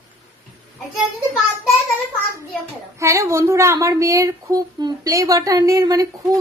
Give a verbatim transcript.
hello বন্ধুরা, আমার মেয়ের খুব প্লে বাটনের মানে খুব